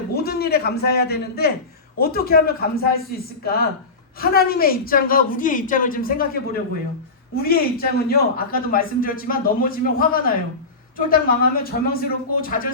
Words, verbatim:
모든 일에 감사해야 되는데 어떻게 하면 감사할 수 있을까? 하나님의 입장과 우리의 입장을 좀 생각해 보려고 해요. 우리의 입장은요, 아까도 말씀드렸지만 넘어지면 화가 나요. 쫄딱 망하면 절망스럽고 좌절